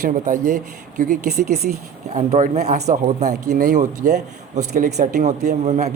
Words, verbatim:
में बताइए, क्योंकि किसी किसी एंड्रॉयड में ऐसा होता है कि नहीं होती है, उसके लिए एक सेटिंग होती है, वो मैं